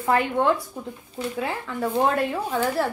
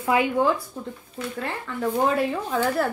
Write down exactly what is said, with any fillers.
Five words கொடுக்குறேன். அந்த வேர்டையும் அதாவது